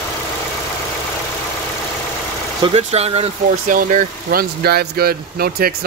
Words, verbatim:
So good, strong running four cylinder, runs and drives good, no ticks.